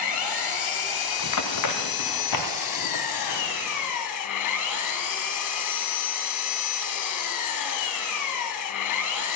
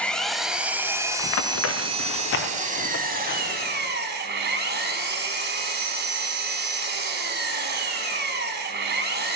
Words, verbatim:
(no speech)